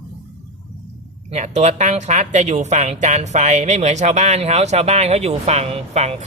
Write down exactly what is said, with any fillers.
เนี่ยตัวตั้งคลัตช์จะอยู่ฝั่งจานไฟไม่เหมือนชาวบ้านเขาชาวบ้านเขาอยู่ฝั่งฝั่ง